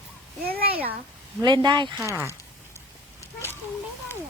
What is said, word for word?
เล่นได้เหรอเล่นได้ค่ะไม่ได้เหรอ